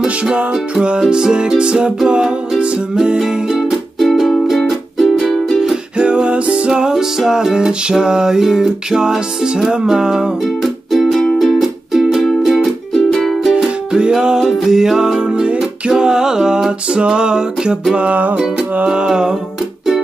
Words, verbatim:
much more predictable to me. It was so savage how you cussed him out, but you're the only girl I talk about.